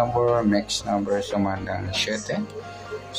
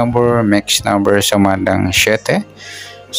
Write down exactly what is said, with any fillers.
number, mixed number sumandang seven.